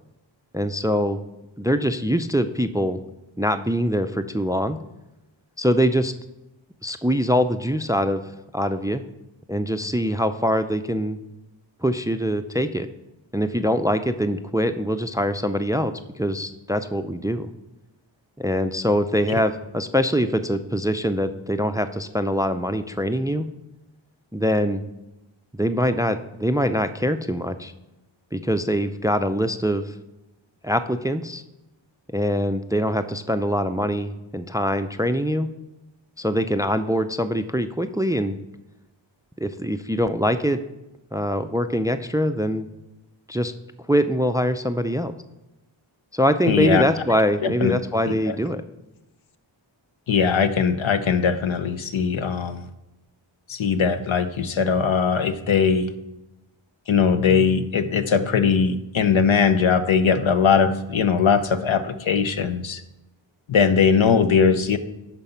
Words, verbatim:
And so they're just used to people not being there for too long. So they just squeeze all the juice out of out of you and just see how far they can push you to take it. And if you don't like it, then quit and we'll just hire somebody else, because that's what we do. And so if they have, especially if it's a position that they don't have to spend a lot of money training you, then they might not they might not care too much, because they've got a list of applicants and they don't have to spend a lot of money and time training you. So they can onboard somebody pretty quickly, and if if you don't like it uh, working extra, then just quit and we'll hire somebody else. So I think maybe yeah, that's why maybe that's why they that. do it. Yeah, I can I can definitely see um see that, like you said, uh if they you know they it, it's a pretty in-demand job, they get a lot of you know lots of applications, then they know there's you